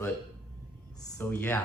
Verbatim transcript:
But, so yeah.